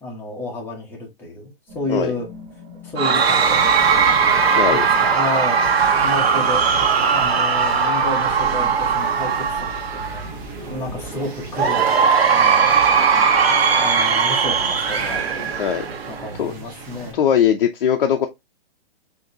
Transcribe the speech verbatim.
あの大幅に減るっていう、そういう、はい、そういうメットで、あの問題の素材とその解決策っていうのは、なんかすごく一人で、あの、無償な人が、はい、とはいえ、実用かどこ